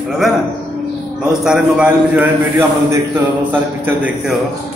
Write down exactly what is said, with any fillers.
बराबर है। बहुत सारे मोबाइल में जो है वीडियो आप लोग देखते हो, बहुत सारे पिक्चर देखते हो,